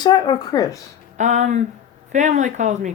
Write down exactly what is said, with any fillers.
Or Chris? Um, family calls me